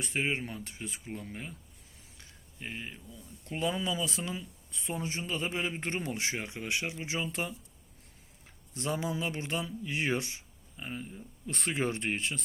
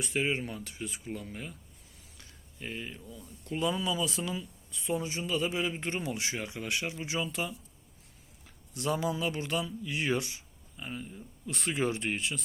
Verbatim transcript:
Gösteriyorum antifriz kullanmaya. Ee, kullanılmamasının sonucunda da böyle bir durum oluşuyor arkadaşlar. Bu conta zamanla buradan yiyor. Yani ısı gördüğü için,